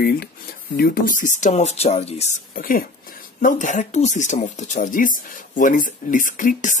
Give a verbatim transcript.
field due to system of charges. Okay. Now there are two systems of the charges. One is discrete